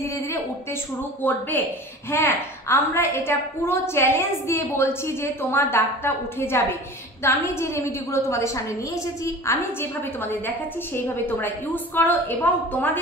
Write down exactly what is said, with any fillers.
ধীরে ধীরে উঠতে শুরু করবে। হ্যাঁ, আমরা এটা পুরো চ্যালেঞ্জ দিয়ে বলছি যে তোমার দাগটা উঠে যাবে। আমি যে রেমেডিগুলো তোমাদের সামনে নিয়ে এসেছি, আমি যেভাবে তোমাদের দেখাচ্ছি সেইভাবে তোমরা ইউজ করো এবং তোমাদের